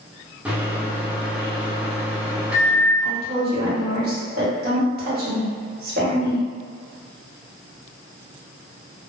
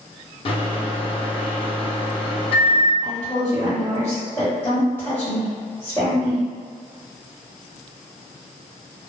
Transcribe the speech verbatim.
I've told you I'm yours, but don't touch me. Spare me.